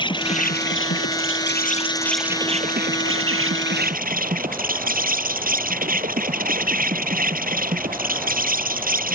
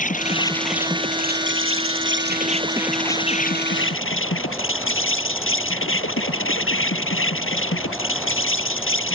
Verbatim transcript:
(no speech)